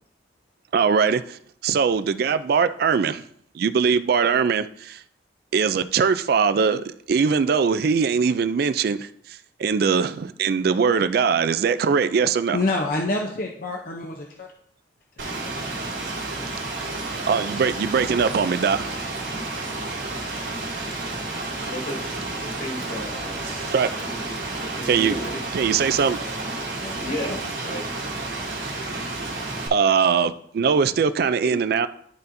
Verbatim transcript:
All righty. So the guy Bart Ehrman, you believe Bart Ehrman is a church father, even though he ain't even mentioned in the in the Word of God. Is that correct? Yes or no? No, I never said Bart Ehrman was a church. Oh, you break you breaking up on me, Doc. Right. Can you can you say something? Uh, no, it's still kind of in and out.